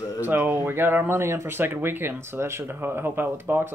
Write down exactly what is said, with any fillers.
So we got our money in for second weekend, so that should help out with the box